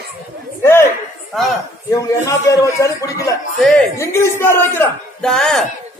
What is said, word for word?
இவங்க என்ன பேர் வச்சாலும் பிடிக்கல, இங்கிலீஷ் பேர் வைக்கிறான்.